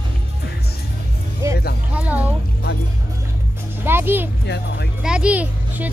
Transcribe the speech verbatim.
Hello. Daddy. Daddy. Daddy. Should